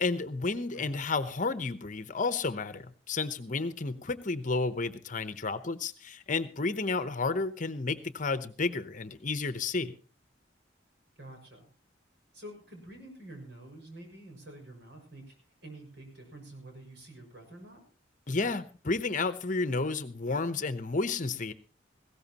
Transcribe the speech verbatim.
And wind and how hard you breathe also matter, since wind can quickly blow away the tiny droplets, and breathing out harder can make the clouds bigger and easier to see. Gotcha. So, could breathing through your nose, maybe, instead of your mouth, make any big difference in whether you see your breath or not? Yeah, breathing out through your nose warms and moistens the